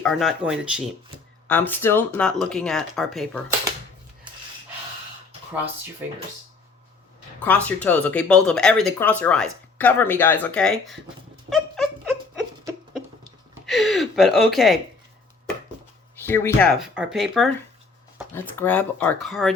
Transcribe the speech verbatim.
are not going to cheat. I'm still not looking at our paper. Cross your fingers. Cross your toes, okay? Both of them. Everything. Cross your eyes. Cover me, guys, okay? But okay. Here we have our paper. Let's grab our cards.